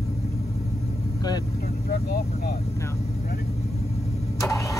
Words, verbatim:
Go ahead. Turn the truck off or not? No. Ready?